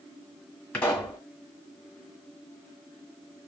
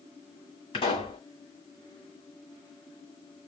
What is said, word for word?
(no speech)